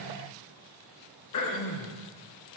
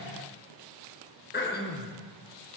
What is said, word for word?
(no speech)